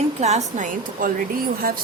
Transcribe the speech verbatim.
In class ninth already you have